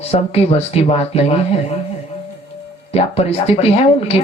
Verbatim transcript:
सबकी बस की बात नहीं है। क्या परिस्थिति है उनकी